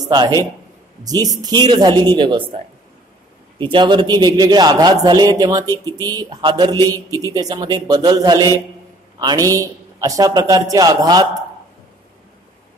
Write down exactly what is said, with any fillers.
आहे जी स्थिर झालेली व्यवस्था आहे. तिच्यावरती वेगवेगळे आघात झाले तेव्हा ती किती हादरली, किती त्याच्यामध्ये बदल झाले आणि अशा प्रकारचे आघात